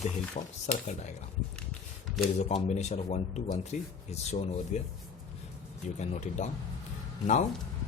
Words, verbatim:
the help of circle diagram. There is a combination of one two one three is shown over there. You can note it down. Now